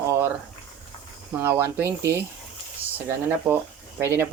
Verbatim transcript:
or mga one twenty, sa gano'n na po, pwede na po